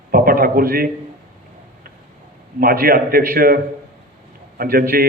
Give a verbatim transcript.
बाप्पा ठाकूरजी, माजी अध्यक्ष आणि ज्यांची